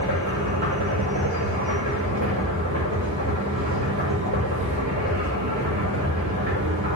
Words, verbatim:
(no speech)